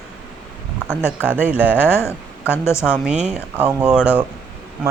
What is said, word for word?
அந்த கதையில் கந்தசாமி அவங்களோட